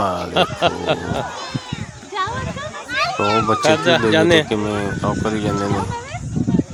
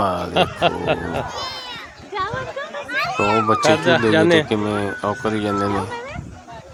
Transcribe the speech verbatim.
ਆ ਦੇਖੋ ਦੋ ਬੱਚੇ ਝੂਲੇ ਤੇ ਕਿਵੇਂ ਉਹ ਕਰੀ ਜਾਂਦੇ ਨੇ।